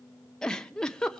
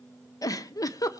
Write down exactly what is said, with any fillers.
(no speech)